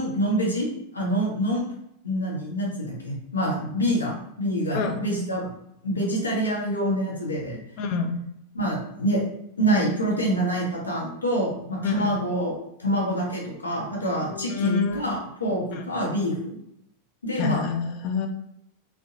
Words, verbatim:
ノンベジあ、ノン、ノン、何、なんつうんだっけまあ、ビーガン、ビーガン、ベジタ、ベジタリアン用のやつで、うん、まあね、ない、プロテインがないパターンと、まあ、卵、うん、卵だけとか、あとはチキンか、ポークか、ビーフ。で、まあ、